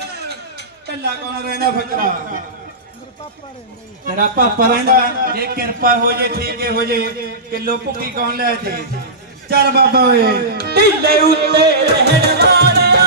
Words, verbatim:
ਕੱਲਾ ਕੌਣ ਰਹਿੰਦਾ ਫਕਰਾ ਤੇਰਾ ਪਾਪਾ ਰਹਿੰਦਾ ਜੇ ਕਿਰਪਾ ਹੋ ਜੇ ਠੀਕ ਹੋ ਜੇ ਕਿਲੋ ਭੁੱਕੀ ਕੌਣ ਲੈ ਤੇ ਚੱਲ ਬਾਬਾ ਓਏ ਢਿੱਲੇ ਉੱਤੇ ਰਹਿਣ ਵਾਲੇ